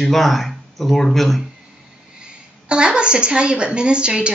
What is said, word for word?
July, the Lord willing. Allow us to tell you what Ministry